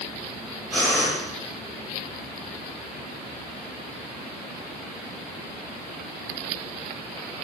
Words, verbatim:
(no speech)